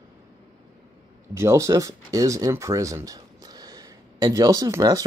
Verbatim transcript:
Joseph is imprisoned. And Joseph Master